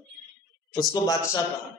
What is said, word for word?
उसको बादशाह कहा।